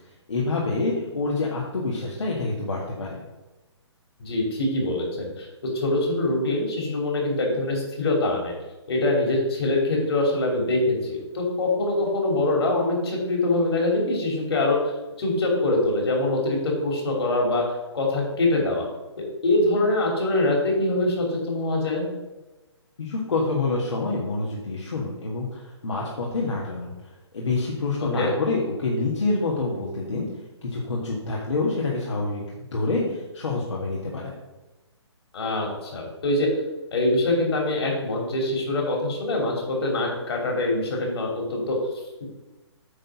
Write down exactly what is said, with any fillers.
এভাবে ওর যে আত্মবিশ্বাসটা এটা কিন্তু বাড়তে পারে। জি, ঠিকই বলেছেন। তো ছোট, ছোট রুটিন শিশুর মনে কিন্তু এক ধরনের স্থিরতা আনে। এটা নিজের ছেলের ক্ষেত্রেও আসলে আমি দেখেছি। তো কখনো, কখনো বড়রা অনিচ্ছাকৃতভাবে দেখা যায় কি শিশুকে আরো চুপচাপ করে তোলে। যেমন অতিরিক্ত প্রশ্ন করা বা কথা কেটে দেওয়া। তো এ ধরনের আচরণ এড়াতে কিভাবে সচেতন হওয়া যায়? শিশুর কথা বলার সময় মনোযোগ দিয়ে শুনুন এবং মাঝপথে না টানুন। এ বেশি প্রশ্ন না ওকে। করে ওকে নিজের মতো বলতে দিন। কিছুক্ষণ চুপ থাকলেও সেটাকে স্বাভাবিক ধরে সহজভাবে নিতে পারেন। আচ্ছা। তো এই যে এই বিষয়ে কিন্তু আমি একমত যে শিশুরা কথা শুনে মাঝপথে নাক কাটাটা এই বিষয়টা কিন্তু অত্যন্ত